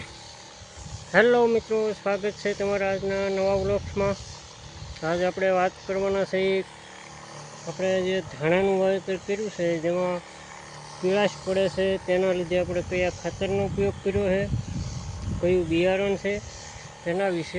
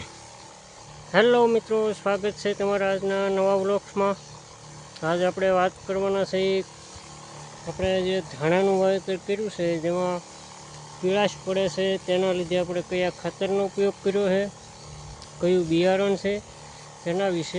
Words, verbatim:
Hello મિત્રો, સ્વાગત છે તમારા આજના નવા વ્લોગ્સમાં। આજે આપણે વાત કરવાના છે આપણે જે ધાણાનું વાવેતર કર્યું છે જેમાં પીળાશ પડે છે તેના લીધે આપણે કયા ખાતરનો ઉપયોગ કર્યો છે, કયું બિયારણ છે તેના વિશે